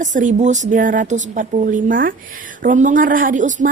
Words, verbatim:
seribu sembilan ratus empat puluh lima, rombongan Rahadi Usman